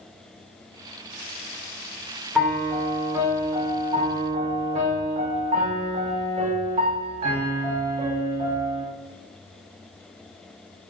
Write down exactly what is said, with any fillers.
(no speech)